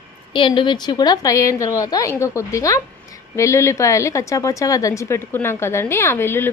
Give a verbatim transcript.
ఈ ఎండుమిర్చి కూడా ఫ్రై అయిన తర్వాత ఇంకా కొద్దిగా వెల్లుల్లిపాయలు కచ్చాపచ్చాగా దంచి పెట్టుకున్నాం కదండి, ఆ వెల్లుల్లి